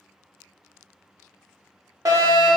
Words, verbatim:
(no speech)